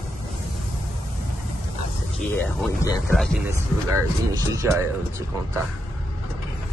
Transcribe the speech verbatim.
Nossa, aqui é ruim de entrar aqui nesse lugarzinho. Deixa eu te contar.